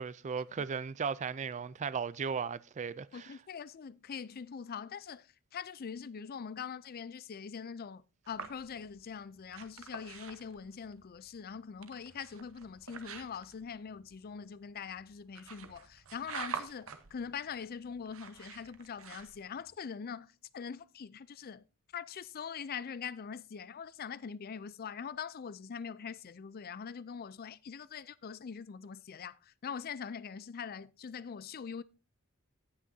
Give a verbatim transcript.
或者说课程教材内容太老旧啊之类的。我觉得这个是可以去吐槽，但是它就属于是，比如说我们刚刚这边去写一些那种啊、uh, project 这样子，然后就是要引用一些文献的格式，然后可能会一开始会不怎么清楚，因为老师他也没有集中的就跟大家就是培训过。然后呢，就是可能班上有一些中国的同学他就不知道怎样写，然后这个人呢，这个人他自己他就是。他去搜了一下，就是该怎么写，然后我就想，那肯定别人也会搜啊。然后当时我只是还没有开始写这个作业，然后他就跟我说：“哎，你这个作业这个格式你是怎么怎么写的呀？”然后我现在想起来，感觉是他来就在跟我秀优